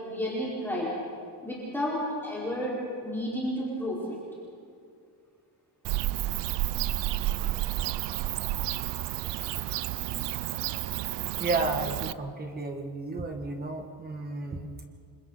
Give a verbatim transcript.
really tried without ever needing to prove it. Yeah, I do completely agree with you. And you know, mm,